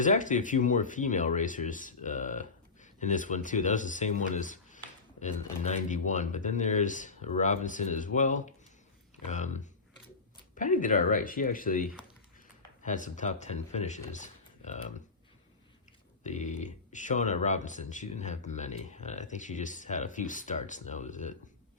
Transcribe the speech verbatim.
There's actually a few more female racers uh, in this one too. That was the same one as in, in ninety-one. But then there's Robinson as well. Um, Penny did all right. She actually had some top ten finishes. Um, the Shauna Robinson, she didn't have many. I think she just had a few starts and that was it.